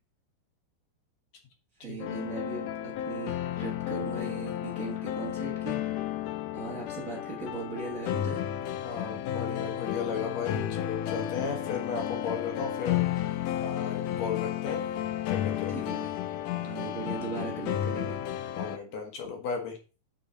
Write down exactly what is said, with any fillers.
तो ये भाई मैं भी अब अपनी प्रेप करूँगा ये वीकेंड के कॉन्सर्ट की। और आपसे बात करके बहुत बढ़िया लगा मुझे। हाँ बढ़िया बढ़िया लगा भाई। चलो चलते हैं, फिर मैं आपको कॉल करता हूँ, फिर कॉल करते हैं। ठीक है ठीक है, बढ़िया दोबारा कनेक्ट करेंगे। हाँ डन, चलो बाय बाय।